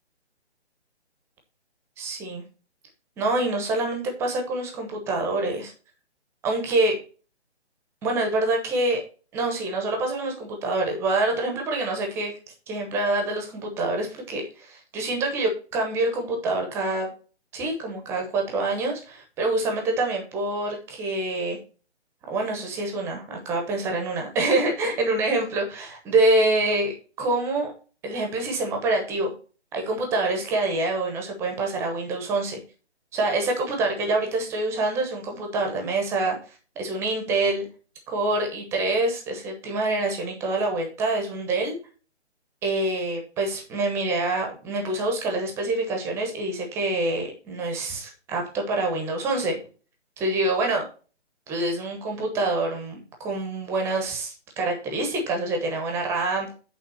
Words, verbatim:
Sí. No, y no solamente pasa con los computadores, aunque, bueno, es verdad que, no, sí, no solo pasa con los computadores. Voy a dar otro ejemplo porque no sé qué, qué ejemplo voy a dar de los computadores, porque yo siento que yo cambio el computador cada, sí, como cada cuatro años, pero justamente también porque, ah, bueno, eso sí es una, acabo de pensar en una, en un ejemplo de cómo, el ejemplo del sistema operativo. Hay computadores que a día de hoy no se pueden pasar a Windows once. O sea, ese computador que ya ahorita estoy usando es un computador de mesa, es un Intel Core i tres de séptima generación y toda la vuelta, es un Dell. Eh, pues me miré a, me puse a buscar las especificaciones y dice que no es apto para Windows once. Entonces digo, bueno, pues es un computador con buenas características, o sea, tiene buena RAM,